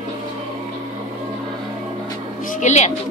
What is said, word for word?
Скелет.